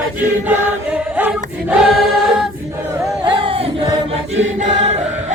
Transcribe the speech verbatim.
Majina,